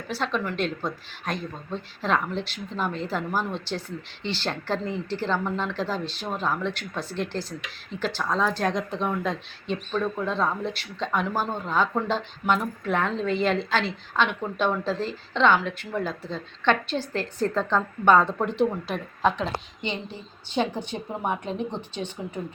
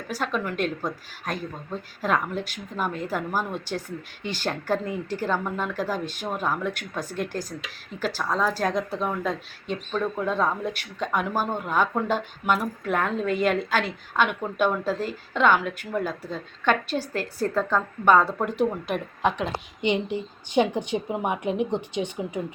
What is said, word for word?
చెప్పేసి అక్కడ నుండి వెళ్ళిపోద్ది. అయ్యో బాబోయ్, రామలక్ష్మికి నా మీద అనుమానం వచ్చేసింది. ఈ శంకర్ని ఇంటికి రమ్మన్నాను కదా, ఆ విషయం రామలక్ష్మి పసిగట్టేసింది. ఇంకా చాలా జాగ్రత్తగా ఉండాలి. ఎప్పుడూ కూడా రామలక్ష్మికి అనుమానం రాకుండా మనం ప్లాన్లు వేయాలి అని అనుకుంటూ ఉంటుంది రామలక్ష్మి వాళ్ళ అత్తగారు. కట్ చేస్తే సీతాకాంత్ బాధపడుతూ ఉంటాడు. అక్కడ ఏంటి శంకర్ చెప్పిన మాటలన్నీ గుర్తు చేసుకుంటుంటాడు.